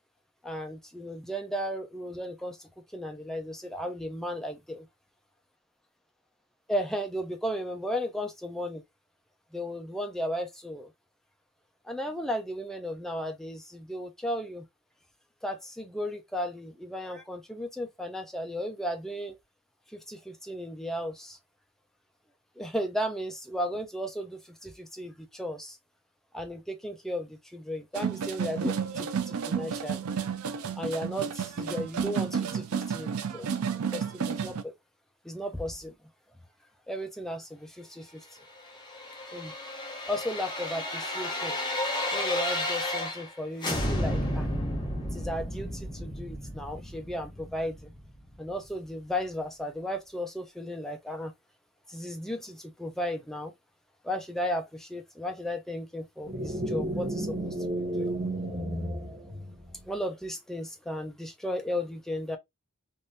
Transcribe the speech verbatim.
and you know gender roles when it comes to cooking and the like. They said, how will a man like them, uh, they'll become a man. But when it comes to money, they would want their wife to. And I even like the women of nowadays. They will tell you categorically, if I am contributing financially, or if we are doing fifty fifteen in the house, that means we are going to also do fifty fifty in the chores and in taking care of the children. You can't be saying we are doing fifty fifty financially and you are not, you, are, you don't want fifty fifty in the chores. It's not, po- it's not possible. Everything has to be fifty fifty. Mm. Also, lack of appreciation. When your wife does something for you, you feel like, ah, it is our duty to do it now. Shebi, I'm providing. And also the vice versa. The wife too also feeling like, ah, it is his duty to provide now. Why should I appreciate? Why should I thank him for his job? What he's supposed to be doing? All of these things can destroy healthy gender.